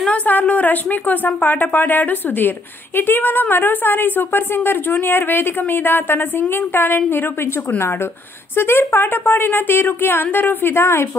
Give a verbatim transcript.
ఎన్నోసార్లు రష్మి కోసం పాట పాడాడు సుధీర్. ఇటీవల మరోసారి సూపర్ సింగర్ జూనియర్ వేదిక మీద తన సింగింగ్ టాలెంట్ నిరూపించుకున్నాడు. సుధీర్ పాట పాడిన తీరుకి అందరూ ఫిదా అయిపోయారు.